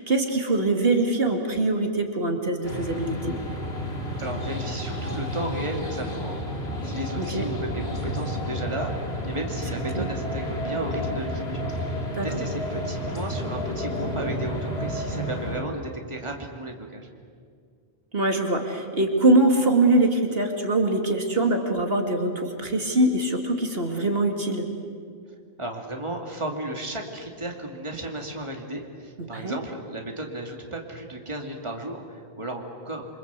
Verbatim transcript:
Qu'est-ce qu'il faudrait vérifier en priorité pour un test de faisabilité? Alors, vérifie surtout le temps réel que ça prend. Si les outils ou même les compétences sont déjà là, et même si la méthode elle s'intègre bien au rythme de l'équipe. Tester ces petits points sur un petit groupe avec des retours précis, ça permet vraiment de détecter rapidement les blocages. Ouais, je vois. Et comment formuler les critères, tu vois, ou les questions bah, pour avoir des retours précis et surtout qui sont vraiment utiles? Alors vraiment, formule chaque critère comme une affirmation à valider. Par Ouais. exemple, la méthode n'ajoute pas plus de quinze minutes par jour, ou alors encore